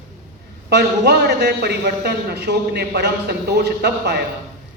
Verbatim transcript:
पर हुआ हृदय परिवर्तन। अशोक ने परम संतोष तब पाया